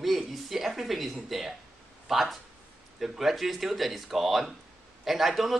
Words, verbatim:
me, you see everything is in there. But the graduate student is gone, and I don't know